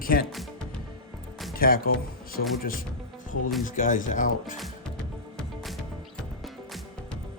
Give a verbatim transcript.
can't tackle, so we'll just pull these guys out.